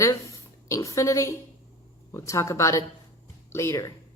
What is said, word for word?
infinity. We'll talk about it later.